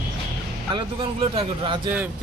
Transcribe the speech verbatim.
আলাদা দোকানগুলো টার্গেট আছে।